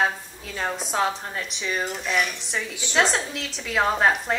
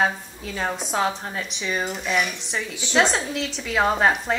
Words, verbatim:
have, you know, salt on it too, and so it doesn't need to be all that flavorful.